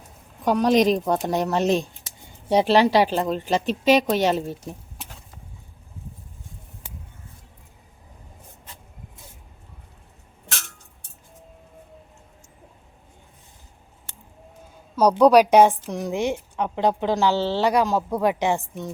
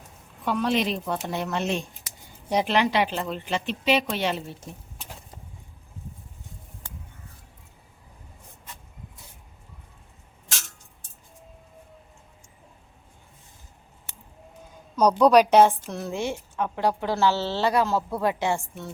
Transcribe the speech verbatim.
కొమ్మలు ఇరిగిపోతున్నాయి. మళ్ళీ ఎట్లా అంటే అట్లా ఇట్లా తిప్పే కొయ్యాలి వీటిని. మబ్బు పట్టేస్తుంది, అప్పుడప్పుడు నల్లగా మబ్బు పట్టేస్తుంది.